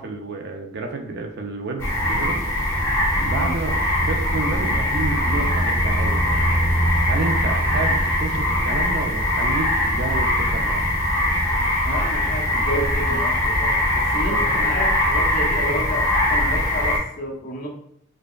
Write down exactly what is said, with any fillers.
في الجرافيك في الويب بعد تدخل ده يبقى فيه لوحه مقطعيه. هل انت حابب تخش في الكلام ده ولا تخليك في جو الفكره؟ لا انا قاعد في جو الفكره بس يمكن قاعد في وقت زي كده خلاص فروم